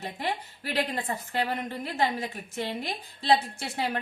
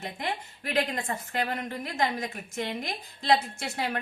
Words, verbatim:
అయితే వీడియో కింద సబ్స్క్రైబ్ అని ఉంటుంది, దాని మీద క్లిక్ చేయండి. ఇలా క్లిక్ చేసిన